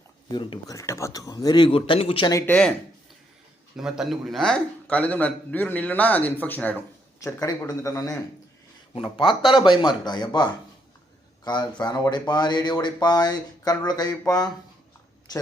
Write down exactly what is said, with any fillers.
Urine tube கரெக்டாக பார்த்துக்கோ. Very good. தண்ணி குடிச்சா நைட்டு இந்த மாதிரி தண்ணி குடினா காலையில் யூரின் இல்லைன்னா அது இன்ஃபெக்ஷன் ஆகிடும். சரி கடைக்கு போட்டு வந்துட்டேன் நான். உன்னை பார்த்தாலே பயமாக இருக்குடா. எப்பா கா ஃபேனை உடைப்பான், ரேடியோ உடைப்பான், கரண்ட் உள்ள கை வைப்பான்.